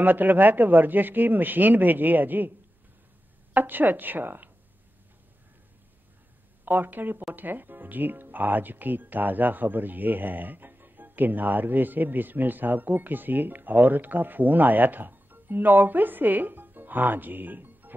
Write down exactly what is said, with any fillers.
मतलब है कि वर्जिश की मशीन भेजी है जी। अच्छा अच्छा, और क्या रिपोर्ट है जी? आज की ताज़ा खबर ये है कि नॉर्वे से बिस्मिल साहब को किसी औरत का फोन आया था। नॉर्वे से? हाँ जी,